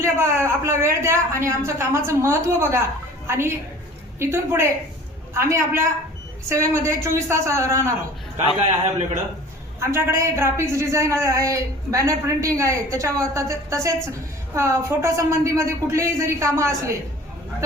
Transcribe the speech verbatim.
आपला वेळ द्या आणि आमचं कामाचं महत्त्व बघा आणि इथून पुढे आम्ही आपल्या सेवेमध्ये चोवीस तास राहणार आहोत. काय काय आहे आपल्याकडे? आमच्याकडे ग्राफिक्स डिझाईन आहे, बॅनर प्रिंटिंग आहे, त्याच्यावर तसेच फोटो संबंधी मध्ये कुठलेही जरी कामं असले